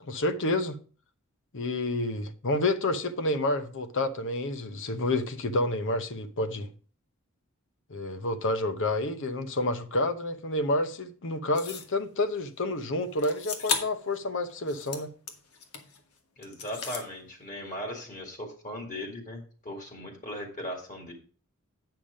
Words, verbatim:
Com certeza. E vamos ver, torcer para o Neymar voltar também. Aí. Você vai ver o que, que dá o Neymar, se ele pode é, voltar a jogar aí, que ele não só machucado, né? Que o Neymar, se, no caso, ele estando estando junto lá, ele já pode dar uma força a mais para a seleção, né? Exatamente. O Neymar, assim, eu sou fã dele, né? Torço muito pela recuperação dele.